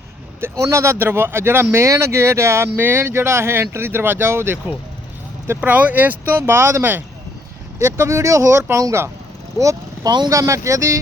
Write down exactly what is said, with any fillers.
ਤੇ ਉਹਨਾਂ ਦਾ ਦਰਵਾ ਜਿਹੜਾ ਮੇਨ ਗੇਟ ਆ, ਮੇਨ ਜਿਹੜਾ ਇਹ ਐਂਟਰੀ ਦਰਵਾਜ਼ਾ ਉਹ ਦੇਖੋ। ਤੇ ਭਰਾਓ ਇਸ ਤੋਂ ਬਾਅਦ ਮੈਂ ਇੱਕ ਵੀਡੀਓ ਹੋਰ ਪਾਊਂਗਾ, ਉਹ ਪਾਊਂਗਾ ਮੈਂ ਕਿਹਦੀ